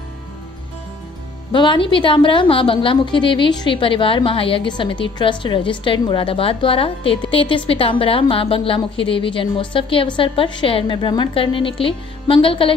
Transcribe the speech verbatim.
भवानी पीताम्बरा मां बंगलामुखी देवी श्री परिवार महायज्ञ समिति ट्रस्ट रजिस्टर्ड मुरादाबाद द्वारा तैतीस पीताम्बरा मां बंगलामुखी देवी जन्मोत्सव के अवसर पर शहर में भ्रमण करने निकली मंगल कलश